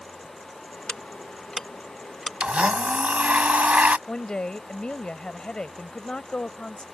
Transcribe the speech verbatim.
One day, Amelia had a headache and could not go upon